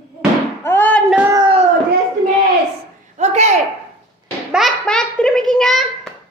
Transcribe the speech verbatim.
Oh no, just miss. Okay, back back திரும்பிக்கிங்க.